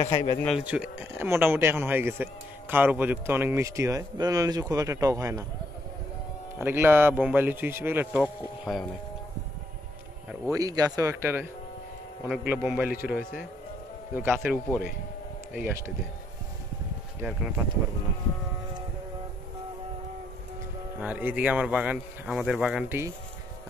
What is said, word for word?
খাই বেদনা লিচু মোটামুটি এখন হয়ে গেছে খাওয়ার উপযুক্ত, অনেক মিষ্টি হয়। বেদনা লিচু খুব একটা টক হয় না, আর এগুলা বোম্বাই লিচু হিসেবে এগুলো টক হয় অনেক। আর ওই গাছেও একটা অনেকগুলো বোম্বাই লিচু রয়েছে গাছের উপরে, এই গাছটিতে, যার কারণে পারতে পারবো না। আর এইদিকে আমার বাগান, আমাদের বাগানটি